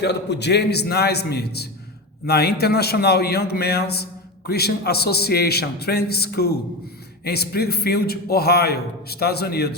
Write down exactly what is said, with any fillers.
criado por James Naismith na International Young Men's Christian Association Training School, em Springfield, Ohio, Estados Unidos.